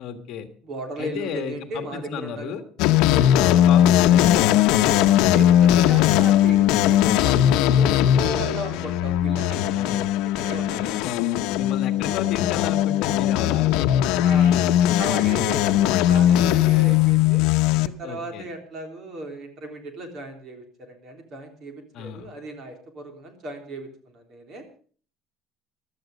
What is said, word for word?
Okay. బోర్డర్‌లో అయితే ఇక ఎళ్లుండేదేంటి మా పంపించనన్నారు. దగ్గరుండాలి. తీసుకెళ్దామనుకుంటున్నాం వీళ్ళు. మిమ్మల్ని ఎక్కడికో తీసుకెళ్ళాలనుకుంటే మీరెవరు? ఆ! అయిపోయింది. తర్వాత ఓకే. ఎట్లాగో ఇంటర్మీడియేట్‌లో జాయిన్ చేపిచ్చారండి. అంటే జాయిన్ చేపిచ్చలేదు. ఆ! అది నా ఇష్టపూర్వకంగానే జాయిన్ చేపిచ్చుకున్నాను నేనే.